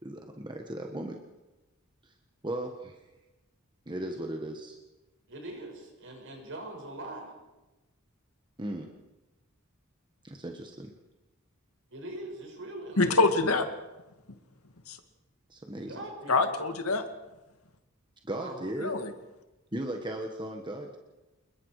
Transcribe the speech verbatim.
'Cause I'm married to that woman. Well, it is what it is. It is, and, and John's a lie. Hmm. That's interesting. It is. It's real. Who told you that? It's amazing. God, God told you that? God did? Really? You like Alex on God?